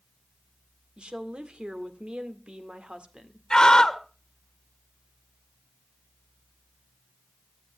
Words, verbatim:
You shall live here with me and be my husband.